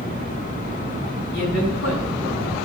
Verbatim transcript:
You've been put